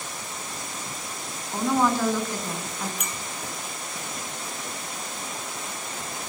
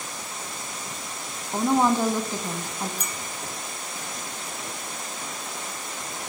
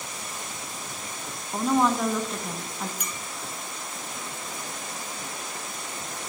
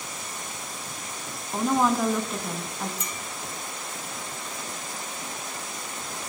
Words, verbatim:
Onawandah looked at him and